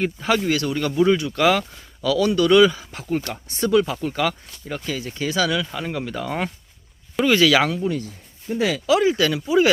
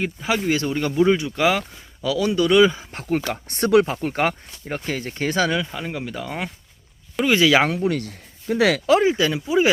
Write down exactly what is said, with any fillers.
하기 위해서 우리가 물을 줄까, 어, 온도를 바꿀까, 습을 바꿀까, 이렇게 이제 계산을 하는 겁니다. 그리고 이제 양분이지. 근데 어릴 때는 뿌리가